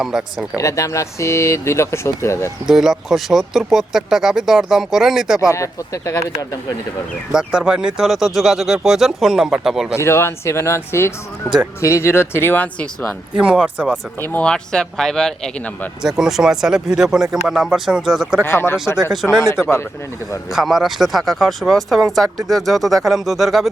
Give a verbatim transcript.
দাম রাখছেন কেমন? এর দাম রাখছি দুই লক্ষ সত্তর হাজার। দুই লক্ষ সত্তর। প্রত্যেকটা গাভী দরদাম করে নিতে পারবে? প্রত্যেকটা গাভী দরদাম করে নিতে পারবে। ডাক্তার ভাই নিতে হলে তো যোগাযোগের প্রয়োজন, ফোন নাম্বারটা বলবেন। Zero one seven one six জি three zero three one six one. Imo WhatsApp আছে তো? ইমো হোয়াটসঅ্যাপ ভাইবার একই নাম্বার। যে কোনো সময় চাইলে ভিডিও ফোনে কিংবা নাম্বার সঙ্গে যোগাযোগ করে খামার এসে দেখে শুনে নিতে পারবে। খামার আসলে থাকা খাওয়ার সুব্যবস্থা এবং চারটি যেহেতু দেখালাম দুধের গাভী